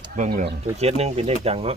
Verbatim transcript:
เบิ่งเหลืองตัวเจ็ดหนึ่งเป็นเลขดังเนาะ